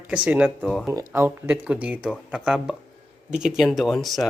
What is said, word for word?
kasi na to, ang outlet ko dito, nakadikit yan doon sa